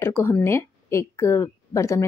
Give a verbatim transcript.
batter को हमने एक बर्तन में